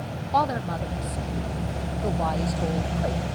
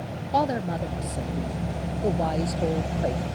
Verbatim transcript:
father and mother must serve the wise old oak.